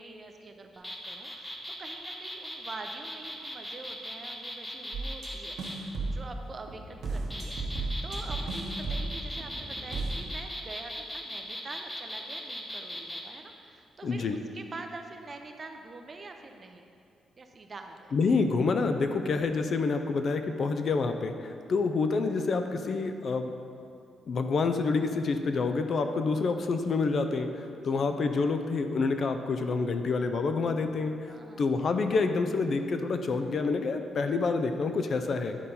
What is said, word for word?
Areas की अगर बात करूँ तो कहीं ना कहीं उन वादियों में ही जो मज़े होते हैं वो वैसी रूह होती है जो आपको अवेकन करती है। तो अब मुझे ये बताइए कि जैसे आपने बताया कि मैं गया तो था नैनीताल और चला गया नीम करोली लगा, है ना? तो फिर जी। उसके बाद आप फिर नैनीताल घूमे या फिर नहीं, या सीधा आ गए? नहीं, घूमा ना, देखो क्या है, जैसे मैंने आपको बताया कि पहुँच गया वहाँ पे, तो होता नहीं जैसे आप किसी अ, भगवान से जुड़ी किसी चीज़ पे जाओगे तो आपको दूसरे ऑप्शंस भी मिल जाते हैं। तो वहाँ पे जो लोग थे उन्होंने कहा आपको चलो हम घंटी वाले बाबा घुमा देते हैं। हाँ, तो हाँ। वहाँ भी क्या एकदम से मैं देख के थोड़ा चौंक गया, मैंने कहा यार पहली बार देख रहा हूँ कुछ ऐसा है।